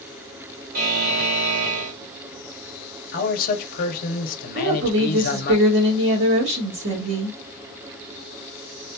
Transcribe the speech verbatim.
How are such persons to I don't manage believe bees this on is my... bigger than any other ocean, said he.